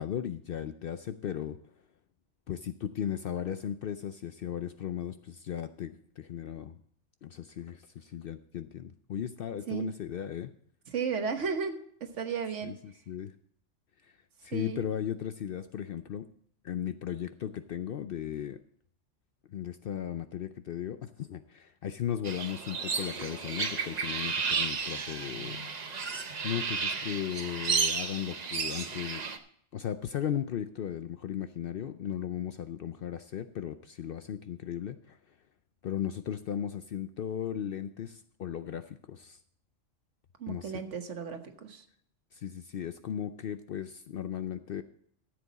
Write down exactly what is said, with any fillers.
y ya él te hace, pero pues si tú tienes a varias empresas y así a varios programados, pues ya te, te genera, o sea, sí, sí, sí, ya, ya entiendo. Oye, está, está buena esa Sí, idea, ¿eh? sí, ¿verdad? Estaría Sí, bien. sí, sí. Sí, pero Sí. hay otras ideas, por ejemplo, en mi proyecto que tengo de, de esta materia que te digo, ahí sí nos volamos un poco la cabeza, ¿no? Porque al final nos dejaron el trato de, no, pues es que hagan lo que, aunque, o sea, pues hagan un proyecto de a lo mejor imaginario, no lo vamos a lo mejor a hacer, pero pues, si lo hacen, qué increíble. Pero nosotros estamos haciendo lentes holográficos, Como no que sé. lentes holográficos. Sí, sí, sí, es como que pues normalmente